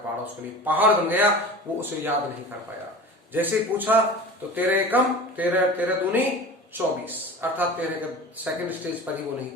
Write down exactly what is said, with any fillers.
पहाड़ उसके लिए पहाड़ बन गया, वो उसे याद नहीं कर पाया। जैसे ही पूछा तो तेरह एकम तेरह तेरह दूनी चौबीस, अर्थात तेरह के सेकंड स्टेज पर ही वो नहीं